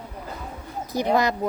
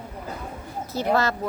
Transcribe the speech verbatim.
คิดว่าบ